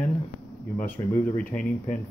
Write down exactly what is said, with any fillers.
You must remove the retaining pin